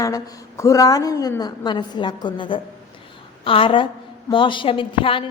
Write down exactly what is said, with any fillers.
ആണ് ഖുറാനിൽ നിന്ന് മനസ്സിലാക്കുന്നത്. ആറ് മോശ മിദ്യാനിൽ